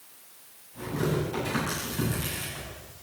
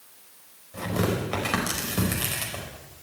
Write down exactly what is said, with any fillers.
(no speech)